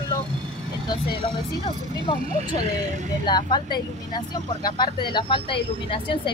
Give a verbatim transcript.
Entonces los vecinos sufrimos mucho de, de la falta de iluminación, porque aparte de la falta de iluminación se